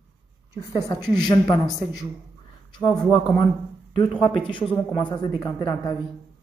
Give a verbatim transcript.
Tu fais ça, tu jeûnes pendant sept jours. Tu vas voir comment deux, trois petites choses vont commencer à se décanter dans ta vie.